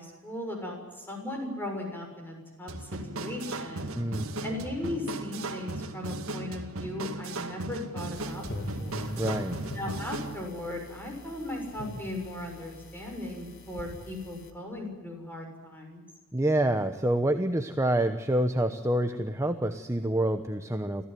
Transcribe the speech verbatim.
school about someone growing up in a tough situation, Mm. and it made me see things from a point of view I never thought about before. Right. Now, afterward, I found myself being more understanding toward people going through hard times. Yeah, so what you described shows how stories can help us see the world through someone else's